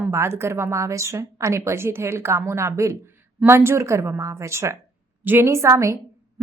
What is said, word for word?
બાદ કરવામાં આવે છે અને પછી થયેલ કામોના બિલ મંજૂર કરવામાં આવે છે, જેની સામે